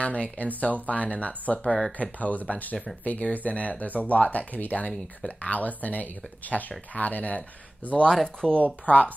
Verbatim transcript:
and so fun, and that slipper could pose a bunch of different figures in it. There's a lot that could be done. I mean, you could put Alice in it, you could put the Cheshire Cat in it. There's a lot of cool props